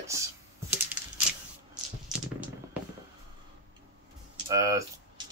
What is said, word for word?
Uh,